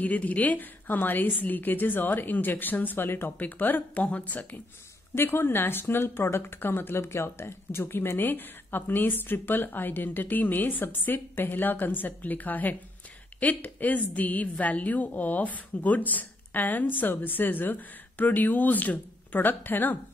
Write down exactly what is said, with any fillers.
धीरे धीरे हमारे इस लीकेजेस और इंजेक्शंस वाले टॉपिक पर पहुंच सकें। देखो, नेशनल प्रोडक्ट का मतलब क्या होता है, जो कि मैंने अपनी इस ट्रिपल आइडेंटिटी में सबसे पहला कंसेप्ट लिखा है। It is the value of goods and services produced, product है ना,